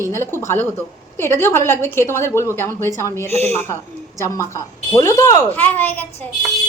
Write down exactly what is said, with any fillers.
নাহলে খুব ভালো হতো। তো এটা দিয়েও ভালো লাগবে খেয়ে, তোমাদের বলবো কেমন হয়েছে আমার মেয়ের হাতের মাখা, জাম মাখা। হলো তো? হ্যাঁ হয়ে গেছে।